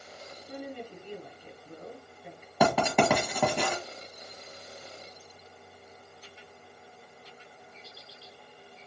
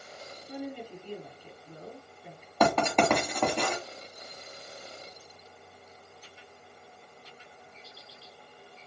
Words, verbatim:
Turning it if you like it, Rose. Thanks.